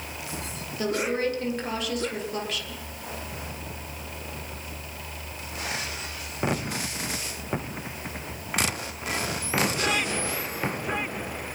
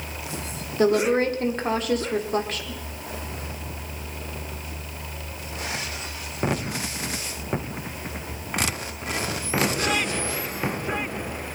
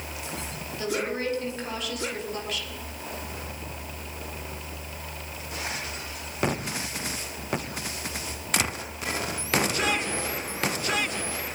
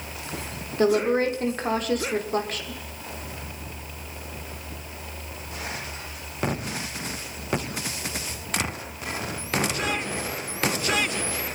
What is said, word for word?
Deliberate and cautious reflection.